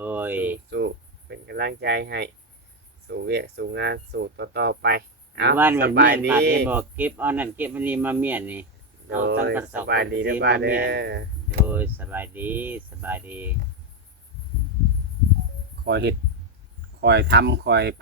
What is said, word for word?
โอ้ยสู้เป็นกำลังใจให้สู่เวียกสู่งานสู่ต่อๆไปเอาสบายดีบอกเก็บเอานั่นเก็บอันนี้มาเมียนนี่โดยสบายดีนะบ้านเด้อโดยสบายดีสบายดีคอยเฮ็ดคอยทำคอย